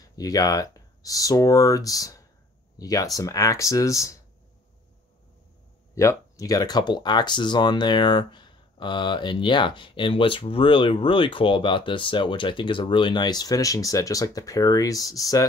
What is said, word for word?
You got swords. You got some axes. Yep, you got a couple axes on there. Uh, and yeah, and what's really, really cool about this set, which I think is a really nice finishing set, just like the Perry's set,